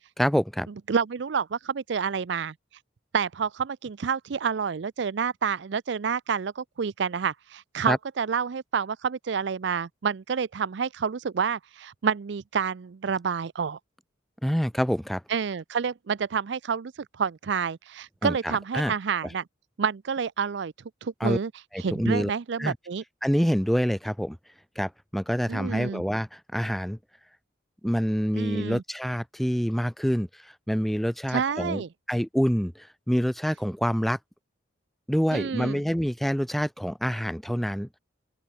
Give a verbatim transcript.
ครับผมครับ อืมเราไม่รู้หรอกว่าเขาไปเจออะไรมาแต่พอเขามากินข้าวที่อร่อยแล้วเจอหน้าตาแล้วเจอหน้ากันแล้วก็คุยกันน่ะค่ะคเขาก็รับจะเล่าให้ฟังว่าเขาไปเจออะไรมามันก็เลยทำให้เขารู้สึกว่ามันมีการระบายออก อาครับผมครับเออเขาเรียกมันจะทำให้เขารู้สึกผ่อนคลายก็ผ่อนเลยทำให้คลายอาอาหารน่ะมันก็เลยอร่อยทุกๆมื้ออร่อยเห็นทุกมื้อเลยด้วยไหมเรื่องอาแบบนี้อันนี้เห็นด้วยเลยครับผมครับมันก็จะอืทำให้แบบว่ามอาหารมันอืมีรสมชาติที่มากขึ้นมันมีรสชาใช่ติของไออุ่นมีรสชาติของความรักด้วอืยมันไม่ใช่มมีแค่รสชาติของอาหารเท่านั้น